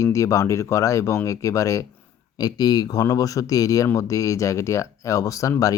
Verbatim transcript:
দিয়ে বাউন্ডারি করা এবং একেবারে একটি ঘনবসতি এরিয়ার মধ্যে এই জায়গাটি অবস্থান। বাড়ি